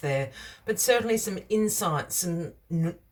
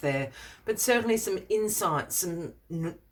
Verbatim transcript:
there, but certainly some insights, some